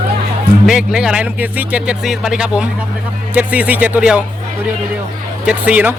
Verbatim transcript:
เลขเลขอะไรน้ำเกลือสี่เจ็ดเจ็ดสี่สวัสดีครับผมเจ็ดสี่สี่เจ็ดตัวเดียวตัวเดียวตัวเดียวเจ็ดสี่เนาะ